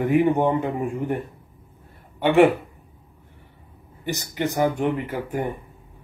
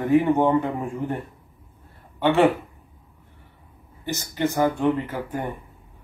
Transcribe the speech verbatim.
बेहतरीन वार्म पे मौजूद है। अगर इसके साथ जो भी करते हैं